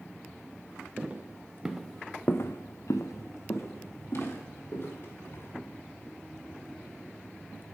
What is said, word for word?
(no speech)